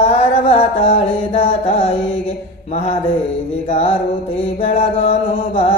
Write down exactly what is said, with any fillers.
ತಾಳೆ ದಾತಾಯಿಗೆ ಮಹಾದೇವಿ ಗಾರುತಿ ಬೆಳಗೋನು ಬಾ